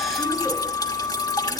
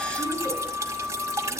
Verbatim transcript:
(no speech)